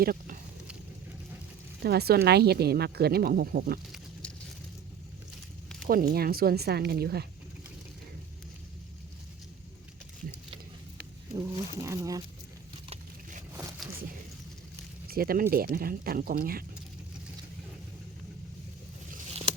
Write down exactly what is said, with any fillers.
แต่ว่าส่วนลายเห็ดนี่มาเกิดในหมองหกหกเนาะคนนี่ยางส่วนซานกันอยู่ค่ะโอ้งามงามเสียแต่มันแดดนะคะต่างกองเนี้ย